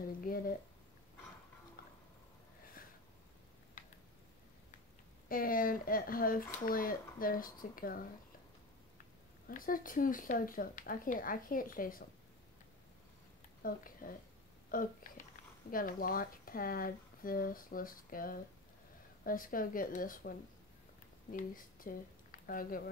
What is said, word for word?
to get it. And it, hopefully there's the gun. What's there two slugs up? I can't I can't say something. Okay. Okay. We got a launch pad, this, let's go. Let's go get this one. These two. I'll get